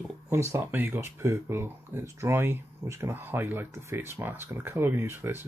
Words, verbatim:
So once that Magos purple is dry, we're just going to highlight the face mask, and the colour I'm going to use for this